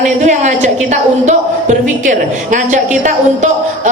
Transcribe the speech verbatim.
Itu yang ngajak kita untuk berpikir, ngajak kita untuk